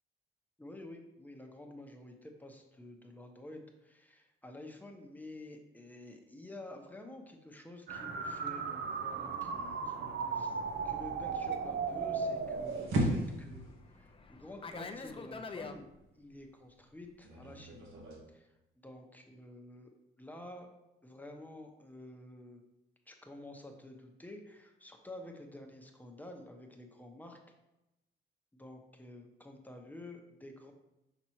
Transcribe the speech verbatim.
Oui, oui, oui, la grande majorité passe de, de l'Android à l'iPhone, mais euh, il y a vraiment quelque chose qui me fait, donc voilà, qui, qui, qui me perturbe un peu, c'est que le fait que une grande Acá en partie de escolta una l'iPhone, vía. il est construite à la Chine. Donc euh, là, vraiment, euh, tu commences à te douter, surtout avec le dernier scandale, avec les grandes marques. Donc, euh, comme tu as vu, des grands